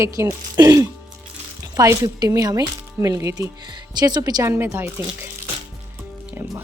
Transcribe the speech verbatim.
लेकिन five fifty में हमें मिल गई थी, छः सौ पचानवे था आई थिंक।